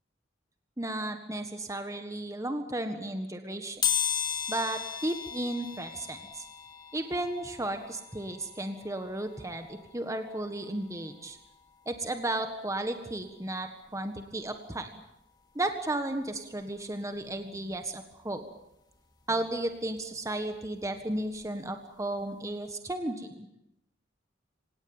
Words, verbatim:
Not necessarily long term in duration, but deep in presence. Even short stays can feel rooted if you are fully engaged. It's about quality, not quantity of time. That challenges traditionally ideas of home. How do you think society definition of home is changing?